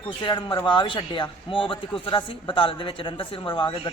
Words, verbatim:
ਖੁਸਰੇ ਨੂੰ ਮਰਵਾ ਵੀ ਛੱਡਿਆ। ਮੋਮਬੱਤੀ ਖੁਸਰਾ ਸੀ ਬਤਾਲੇ ਦੇ ਵਿੱਚ ਰਹਿੰਦਾ ਸੀ, ਮਰਵਾ ਕੇ